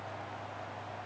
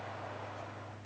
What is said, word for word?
(no speech)